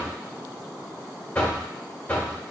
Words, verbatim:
(no speech)